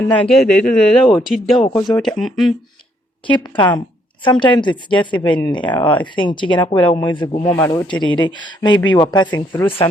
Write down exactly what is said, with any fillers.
keep calm. Sometimes it's just even uh, I think chigena kubera omwezi gumu omala oterere, maybe you are passing through some